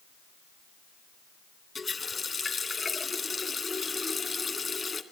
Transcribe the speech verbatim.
(no speech)